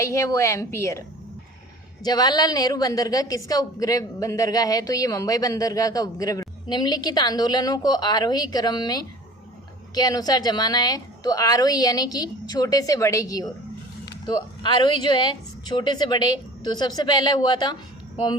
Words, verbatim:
है वो एम्पियर। जवाहरलाल नेहरू बंदरगाह किसका उपग्रह बंदरगाह है? तो ये मुंबई बंदरगाह का उपग्रह। निम्नलिखित आंदोलनों को आरोही क्रम में के अनुसार जमाना है। तो आरोही यानी कि छोटे से बड़े की ओर। तो आरोही जो है छोटे से बड़े, तो सबसे पहला हुआ था